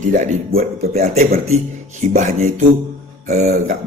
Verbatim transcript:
tidak dibuat P P A T berarti hibahnya itu nggak